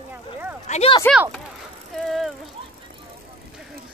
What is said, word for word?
안녕하세요. 그